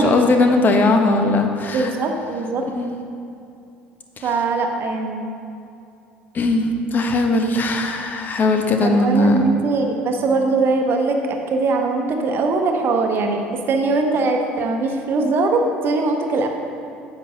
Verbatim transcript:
قصدي ان انا ضيعها ولا بالظبط بالظبط فلا يعني هحاول هحاول كده ان فالمهم ان انا انتي بس برضه زي ما بقولك اكدي على مامتك الاول الحوار، يعني استني وانت مفيش فلوس ظهرت تقولي مامتك الاول.